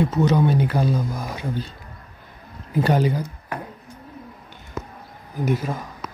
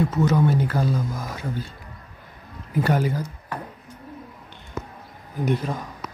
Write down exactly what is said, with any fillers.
पूरा मैं निकालना बाहर, अभी निकालेगा, नहीं दिख रहा।